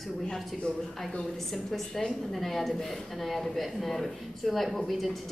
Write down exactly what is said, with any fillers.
So we have to go with, I go with the simplest thing, and then I add a bit, and I add a bit, and I add a bit. So like what we did today.